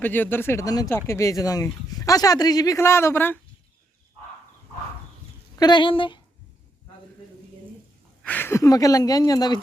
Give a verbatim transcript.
ਜੇ ਉਧਰ ਸਿੱਟ ਦਿੰਦੇ ਚੱਕ ਕੇ ਵੇਚ ਦਾਂਗੇ। ਆ ਛਾਤਰੀ ਜੀ ਵੀ ਖਿਲਾ ਦੋ ਪਰਾਂ ਕਿਹੜੇ ਕਹਿੰਦੇ ਮੈਂ ਕਿਹਾ ਲੰਘਿਆ ਨਹੀਂ ਜਾਂਦਾ।